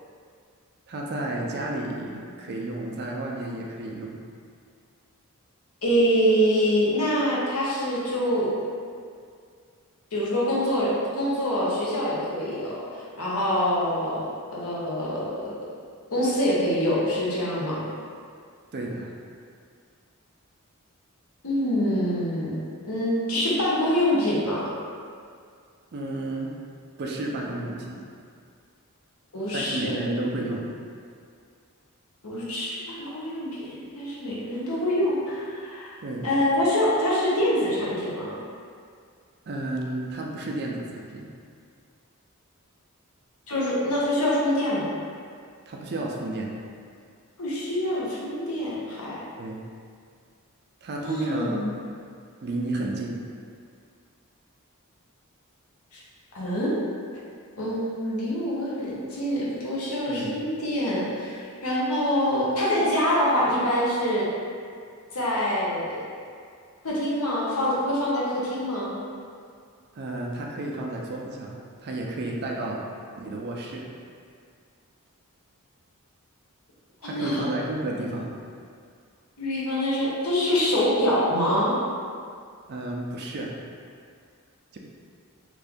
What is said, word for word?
它在家里可以用，在外面也可以用。诶，那他是就比如说工作工作学校也可以有，然后呃公司也可以有，是这样吗？对的，嗯嗯，是办公用品吗？嗯，不是办公用品，不但是每个人是，都会用。不是办公用品，但是每个人都会用。对，呃，它是它是电子产品吗？嗯，它不是电子产品，就是那它需要充电吗？它不需要充电。不需要充电，还对，它通常嗯离你很近。嗯嗯，离我很近，不需要对，充电。然后它在家的话，一般是在客厅吗？放会放在客厅吗？呃，它可以放在桌子上，它也可以带到你的卧室，它可以放在任何地方。对方在说这是手表吗？嗯、不是，就